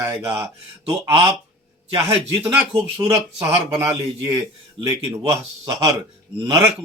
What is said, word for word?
आएगा। तो आप चाहे जितना खूबसूरत शहर बना लीजिए, लेकिन वह शहर नरक